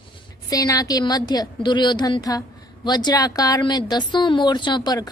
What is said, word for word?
सेना के मध्य दुर्योधन था। वज्राकार में दसों मोर्चों पर